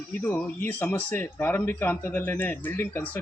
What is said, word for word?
ಇದು ಈ ಸಮಸ್ಯೆ ಪ್ರಾರಂಭಿಕ ಹಂತದಲ್ಲೇ ಬಿಲ್ಡಿಂಗ್ ಕನ್ಸ್ಟ್ರಕ್ಷನ್